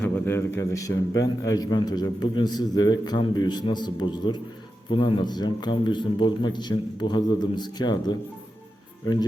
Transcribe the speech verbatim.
Merhaba değerli kardeşlerim, ben Ercüment Hoca. Bugün sizlere kan büyüsü nasıl bozulur bunu anlatacağım. Kan büyüsünü bozmak için bu hazırladığımız kağıdı önce